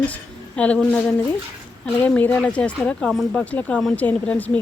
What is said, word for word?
ఎలాగున్నదన్నది. అలాగే మీరు ఎలా చేస్తారో కామెంట్ బాక్స్లో కామెంట్ చేయండి ఫ్రెండ్స్.